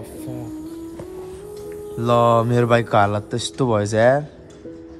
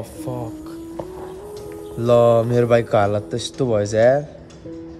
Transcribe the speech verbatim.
ल मेरो बाइकको हालत त यस्तो भएछ यार।